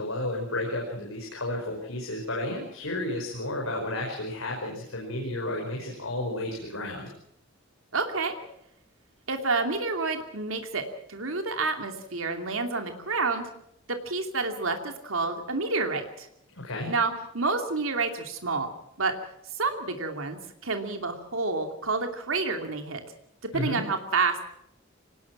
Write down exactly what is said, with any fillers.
glow and break up into these colorful pieces, but I am curious more about what actually happens if a meteoroid makes it all the way to the ground. Okay. If a meteoroid makes it through the atmosphere and lands on the ground, the piece that is left is called a meteorite. Okay. Now, most meteorites are small, but some bigger ones can leave a hole called a crater when they hit, depending on Mm-hmm. how fast